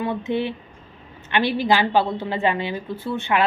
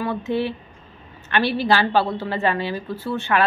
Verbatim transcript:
মধ্যে আমি এমনি গান পাগল, তোমরা জানোই আমি প্রচুর সারা